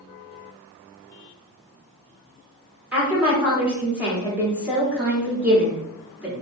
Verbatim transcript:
After my father's consent had been so kindly given, but